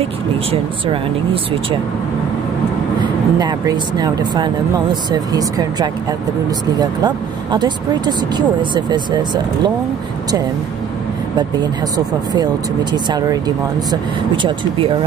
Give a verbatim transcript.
speculation surrounding his future. Gnabry is now the final months of his contract at the Bundesliga club are desperate to secure S F S as a long term, but Bayern has so far failed to meet his salary demands, which are to be around